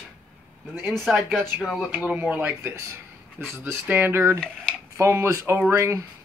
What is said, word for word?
Then the inside guts are going to look a little more like this. This is the standard foamless O-ring.